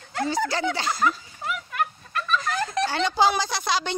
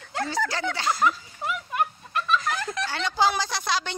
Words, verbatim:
Miss Ganda. Ano po ang masasabi